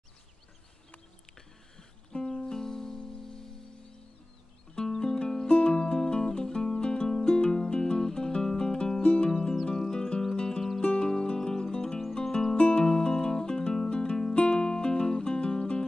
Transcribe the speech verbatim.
(no speech)